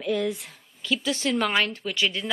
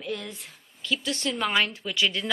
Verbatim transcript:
is, keep this in mind, which I did not